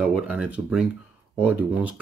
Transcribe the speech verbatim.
what, and it will bring all the ones